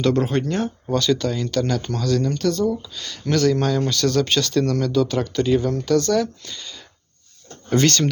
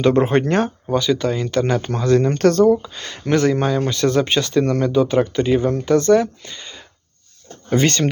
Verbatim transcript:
Доброго дня! Вас вітає інтернет-магазин ем те зет о ка. Ми займаємося запчастинами до тракторів ем те зет.